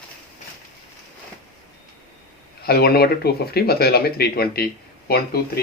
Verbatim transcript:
அது ஒன்று மட்டும் டூ ஃபிஃப்டி, மற்றது எல்லாமே three twenty. One two three